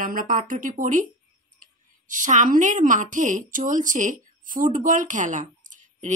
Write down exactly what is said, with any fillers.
আমরা পাঠ্যটি পড়ি। সামনের মাঠে চলছে ফুটবল খেলা।